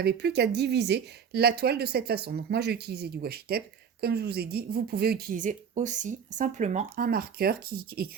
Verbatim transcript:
n'avez plus qu'à diviser la toile de cette façon. Donc moi j'ai utilisé du washi tape. Comme je vous ai dit, vous pouvez utiliser aussi simplement un marqueur qui écrit